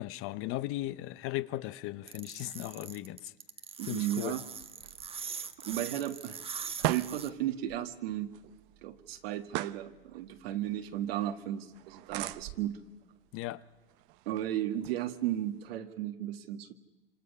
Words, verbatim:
Mal schauen. Genau wie die äh, Harry Potter Filme, finde ich. Die sind auch irgendwie ganz ziemlich cool. Ja. Bei Harry Potter finde ich die ersten, ich glaube, zwei Teile gefallen mir nicht und danach finde ich, also danach ist gut. Ja. Aber die ersten Teile finde ich ein bisschen zu